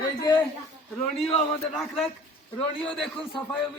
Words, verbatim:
এই যে রনিও আমাদের রাখ রাখ রনিও দেখুন সাফাই